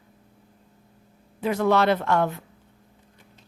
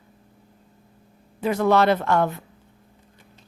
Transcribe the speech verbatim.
there's a lot of, of